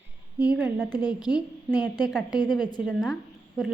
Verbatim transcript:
ഈ വെള്ളത്തിലേക്ക് നേരത്തെ കട്ട് ചെയ്ത് വെച്ചിരുന്ന